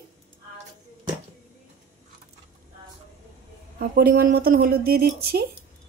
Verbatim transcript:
পরিমাণ মতন হলুদ দিয়ে দিচ্ছি।